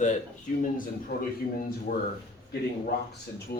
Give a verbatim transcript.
that humans and proto-humans were getting rocks and tools